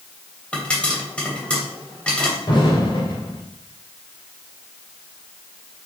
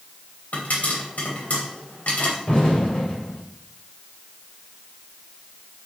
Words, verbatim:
(no speech)